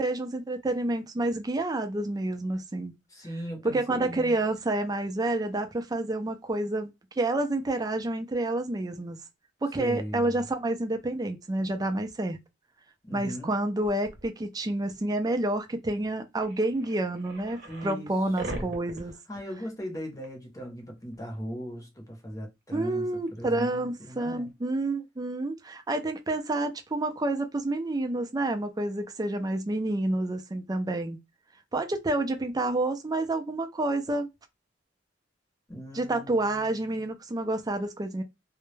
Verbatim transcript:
sejam os entretenimentos mais guiados mesmo, assim. Sim, eu Porque quando a pensei criança é mais velha, dá para fazer uma coisa que elas interajam entre elas mesmas, porque elas já Sim. são mais independentes, né, já dá mais certo. Mas Uhum. quando é pequitinho, assim, é melhor que tenha alguém guiando, né, propondo Isso. as coisas. Ah, eu gostei da ideia de ter alguém para pintar rosto, para fazer a trança, Hum, por exemplo, trança. né. Uhum. Aí tem que pensar, tipo, uma coisa para os meninos, né, uma coisa que seja mais meninos, assim, também. Pode ter o de pintar rosto, mas alguma coisa de Hum. tatuagem, menino costuma gostar das coisinhas